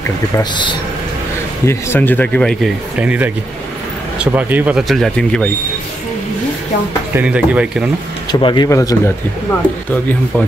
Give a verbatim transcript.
Doctor के पास। ये संजिता की बाइक है, टैनिता की। छुपा के ही पता चल जाती है इनकी बाइक। टैनिता की बाइक करो ना, छुपा के ही पता चल जाती है। तो अभी हम पहुँच